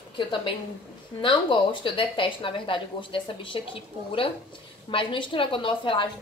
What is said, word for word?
que eu também não gosto, eu detesto, na verdade, o gosto dessa bicha aqui pura. Mas no estrogonofe ela ajuda